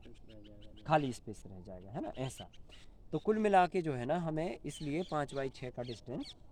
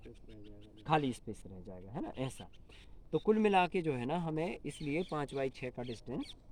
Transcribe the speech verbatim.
खाली स्पेस रह जाएगा, है ना, ऐसा। तो कुल मिला के जो है ना हमें इसलिए पाँच बाई छः का डिस्टेंस